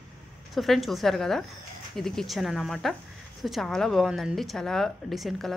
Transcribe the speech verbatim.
So friends చూసారు కదా, ఇది కిచెన్ అన్నమాట. సో చాలా బాగుందండి, చాలా డీసెంట్ కలర్